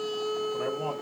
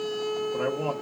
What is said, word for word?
But I want